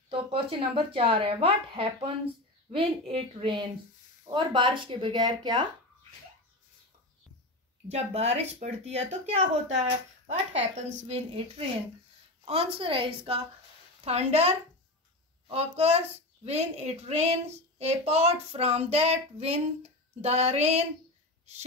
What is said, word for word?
तो question number चार है, what happens when it rains, और बारिश के बगैर क्या, जब बारिश पड़ती है तो क्या होता है, what happens when it rain. Answer है इसका thunder occurs when it rains, apart from that when the rain